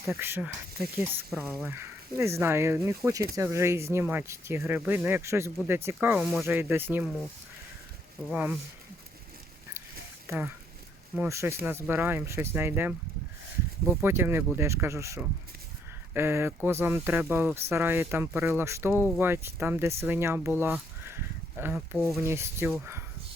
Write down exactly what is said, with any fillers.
Так що такі справи. Не знаю, не хочеться вже і знімати ті гриби. Ну, як щось буде цікаво, може і досніму вам. Та, може щось назбираємо, щось знайдемо. Бо потім не буде, я ж кажу, що. Е, козам треба в сараї там перелаштовувати, там де свиня була е, повністю.